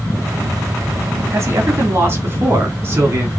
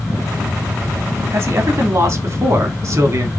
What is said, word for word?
Has he ever been lost before, Sylvian